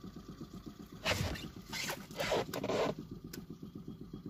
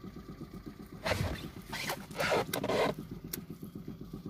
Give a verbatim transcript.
(no speech)